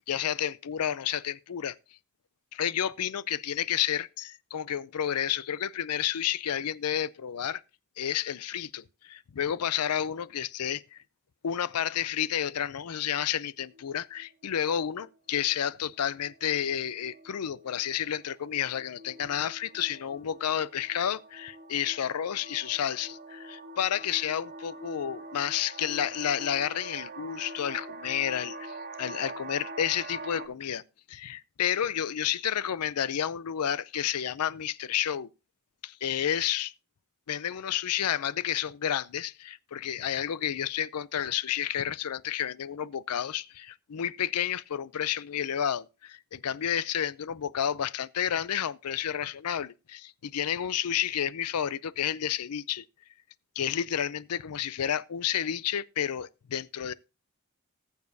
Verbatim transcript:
ya sea tempura o no sea tempura. Entonces yo opino que tiene que ser como que un progreso. Creo que el primer sushi que alguien debe de probar es el frito. Luego pasar a uno que esté una parte frita y otra no, eso se llama semitempura. Y luego uno que sea totalmente eh, eh, crudo, por así decirlo, entre comillas, o sea, que no tenga nada frito, sino un bocado de pescado y su arroz y su salsa, para que sea un poco más, que la, la, la agarren el gusto al comer, al, al, al comer ese tipo de comida. Pero yo, yo sí te recomendaría un lugar que se llama míster Show. Es, venden unos sushis, además de que son grandes, porque hay algo que yo estoy en contra del sushi, es que hay restaurantes que venden unos bocados muy pequeños por un precio muy elevado. En cambio, este vende unos bocados bastante grandes a un precio razonable. Y tienen un sushi que es mi favorito, que es el de ceviche, que es literalmente como si fuera un ceviche, pero dentro de